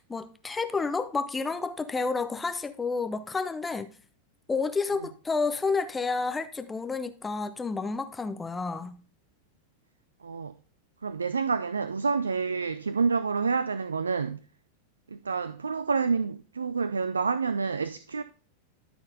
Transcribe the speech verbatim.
뭐 태블로? 막 이런 것도 배우라고 하시고 막 하는데 어디서부터 손을 대야 할지 모르니까 좀 막막한 거야. 어, 그럼 내 생각에는 우선 제일 기본적으로 해야 되는 거는 일단 프로그래밍 쪽을 배운다 하면은 에스큐엘